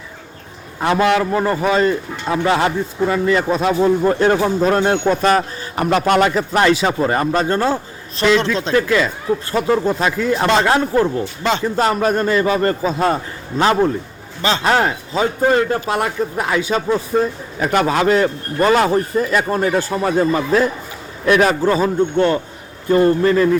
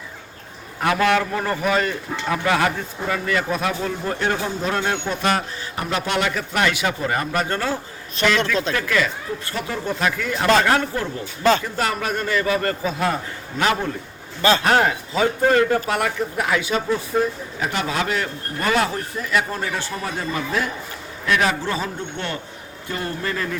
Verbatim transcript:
আমার মনে হয় আমরা হাদিস কোরআন নিয়ে কথা বলবো, এরকম ধরনের কথা আমরা পালাক্ষেত্রে আইসা পড়ে আমরা যেন সেই দিক থেকে খুব সতর্ক থাকি। আমরা গান করব, কিন্তু আমরা যেন এভাবে কথা না বলি। হ্যাঁ, হয়তো এটা পালাক্ষেত্রে আইসা পড়ছে, একটা ভাবে বলা হয়েছে, এখন এটা সমাজের মধ্যে এটা গ্রহণযোগ্য কেউ মেনে নিচ্ছে।